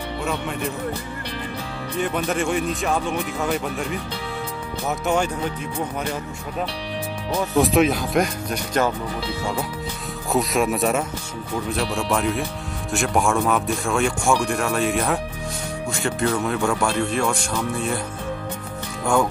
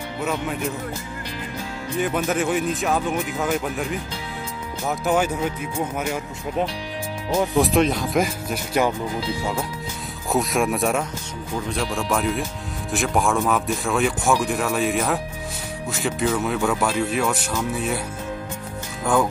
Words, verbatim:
और अब मैं देखो ये बंदर, देखो ये नीचे आप लोगों को दिखा रहा है बंदर भी भागता हुआ इधर में दीपू हमारे और पुष्पदा। और दोस्तों यहाँ पे जैसे कि आप लोगों को दिख रहा होगा खूबसूरत नज़ारा, समकोट में जब बर्फबारी हुई है जैसे पहाड़ों में आप देख रहे हो, ये ख्वा गुजरे वाला एरिया है, उसके पेड़ों में भी बर्फबारी हुई है। और सामने ये